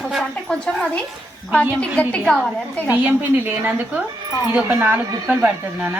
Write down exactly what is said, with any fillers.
అంటే కొంచెం అది గట్టిగా కావాలి అంతే. బియ్యం పిండి లేనందుకు ఇది ఒక నాలుగు గుప్పలు పడుతుంది నాన్న.